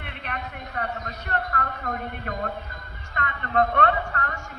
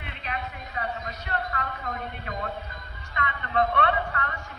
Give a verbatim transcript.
Jeg vil gerne se før nummer syvogtredive Karoline Hjort. Start nummer otteogtredive